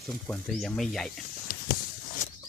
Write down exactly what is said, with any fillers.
สมควรจะยังไม่ใหญ่